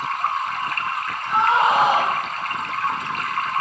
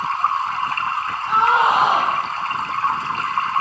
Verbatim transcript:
(no speech)